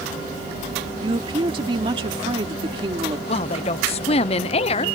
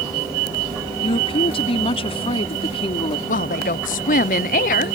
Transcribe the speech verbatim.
You appear to be much afraid of the king will... Well, they don't swim in air.